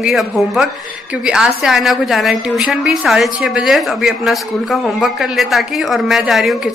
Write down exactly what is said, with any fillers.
अब होमवर्क, क्योंकि आज से आयना को जाना है ट्यूशन भी साढ़े छह बजे, तो अभी अपना स्कूल का होमवर्क कर ले ताकि, और मैं जा रही हूँ